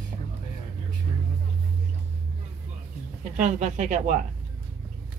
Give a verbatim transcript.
In front of the bus, I got what?